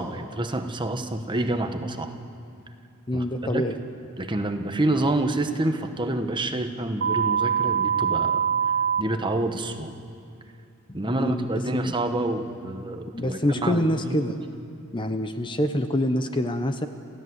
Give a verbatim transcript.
يعني الدراسة نفسها أصلا في أي جامعة تبقى صعبة، مم، ده واخد طبيعي. بالك؟ لكن لما يبقى في نظام وسيستم فالطالب مبيبقاش شايل هم غير المذاكرة، دي بتبقى دي بتعوض الصعوبة. إنما لما لا تبقى بس الدنيا صعبة و- وتبقى بس مش كل الجامعة. الناس كده، يعني مش مش شايف ان كل الناس كده، يعني مثلا